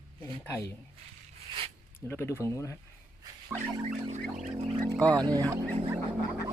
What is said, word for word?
เห็นไข่เดี๋ยวเราไปดูฝั่งนู้นนะฮะก็นี่ครับ